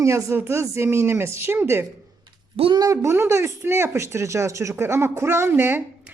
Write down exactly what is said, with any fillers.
yazıldığı zeminimiz. Şimdi bunları, bunu da üstüne yapıştıracağız çocuklar. Ama kural ne?